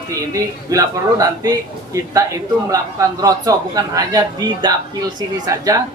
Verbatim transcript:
Ini bila perlu nanti kita itu melakukan roadshow bukan hanya di dapil sini saja,